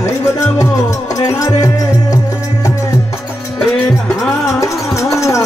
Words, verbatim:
नहीं बताओ लेना रे ए हाँ